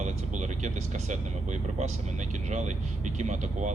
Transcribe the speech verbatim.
Але це були ракети з касетними боєприпасами, не кінжали, якими атакували